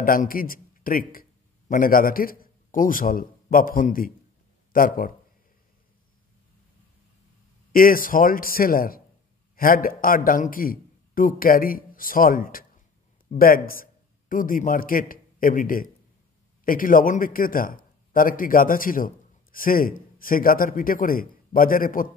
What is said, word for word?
ডাঙ্কিজ trick মানে গাধাটির কৌশল বা ফন্দি। তারপর এ salt seller had a ডাঙ্কি to carry salt bags to the market everyday. একটি লবণ বিক্রেতা, তার একটি গাধা ছিল, সে সেই গাধার পিঠে করে বাজারে